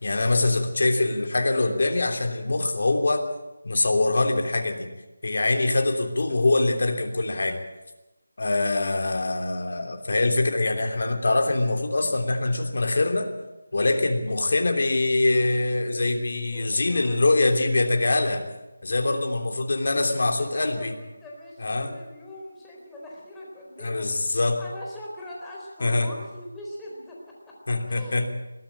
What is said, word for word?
يعني انا مثلا اذا كنت شايف الحاجه اللي قدامي عشان المخ هو مصورها لي بالحاجه دي، هي عيني خدت الضوء وهو اللي ترجم كل حاجه. آه فهي الفكره، يعني احنا تعرف ان المفروض اصلا ان احنا نشوف مناخيرنا، ولكن مخنا بي زي بيزيل الرؤيه دي، بيتجاهلها، زي برضو ما المفروض ان انا اسمع صوت تخيل قلبي. انت ماشي طول اه اليوم شايف مناخيرك قدامك. بالظبط. انا شكرا اشكر مخي بشدة.